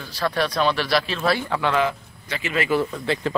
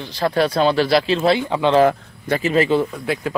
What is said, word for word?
সাথে আছে আমাদের জাকির ভাই, আপনারা জাকির ভাইকে দেখতে